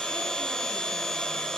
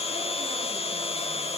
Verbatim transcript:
(no speech)